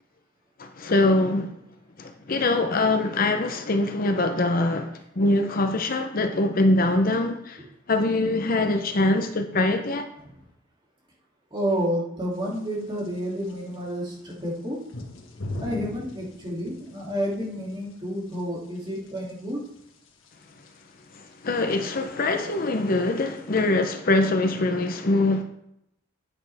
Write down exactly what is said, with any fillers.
So, you know, um, I was thinking about the new coffee shop that opened downtown. Have you had a chance to try it yet? Oh, the one with the really minimalist decor? I haven't actually. Uh, I have been meaning to, though. Is it any good? Uh, it's surprisingly good. Their espresso is really smooth,